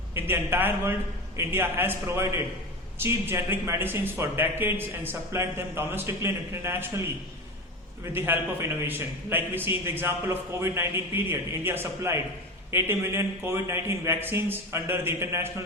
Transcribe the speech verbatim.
In the entire world, India has provided cheap generic medicines for decades and supplied them domestically and internationally with the help of innovation. Like we see in the example of COVID nineteen period, India supplied eighty million COVID nineteen vaccines under the International